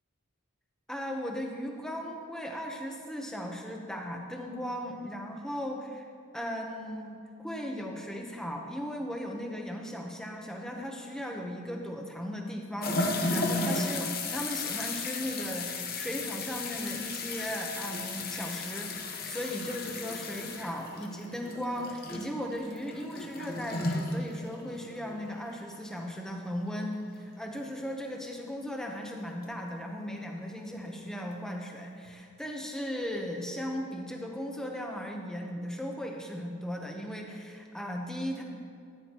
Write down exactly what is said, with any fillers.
啊，我的鱼缸会二十四小时打灯光，然后，嗯，会有水草，因为我有那个养小虾，小虾它需要有一个躲藏的地方，然后它喜它们喜欢吃那个水草上面的一些嗯小石，所以就是说水草以及灯光，以及我的鱼，因为是热带鱼，所以说会需要那个二十四小时的恒温。呃，就是说这个其实工作量还是蛮大的，然后每两个星期还需要换水，但是相比这个工作量而言，你的收获也是很多的，因为啊、呃第一它